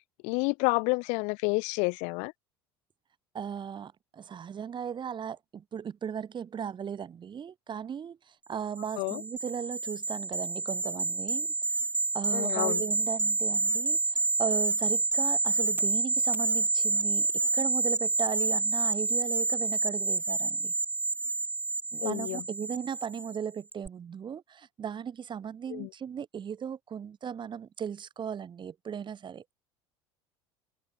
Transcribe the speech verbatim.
ఈ ప్రాబ్లమ్స్ ఏమన్నా ఫేస్ చేసావా? ఆహ్, సహజంగా అయితే అలా ఇప్పుడు ఇప్పటి వరకు ఎప్పుడు అవ్వలేదండి. కానీ ఆహ్, మా ఓహో! స్నేహితులలో చూస్తాను కదండీ కొంతమంది. ఆహ్, హ్మ్. అవును. వాళ్ళేంటంటే అండి ఆహ్, సరిగ్గా అసలు దేనికి సంబంధించింది, ఎక్కడ మొదలుపెట్టాలి అన్న ఐడియా లేక వెనకడుగు వేశారండి. మనము అయ్యో! ఏదైనా పని మొదలుపెట్టే ముందు, దానికి హ్మ్. సంబంధించింది ఏదో కొంత మనం తెలుసుకోవాలండి ఎప్పుడైనా సరే.